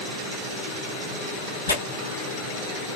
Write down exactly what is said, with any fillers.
(no speech)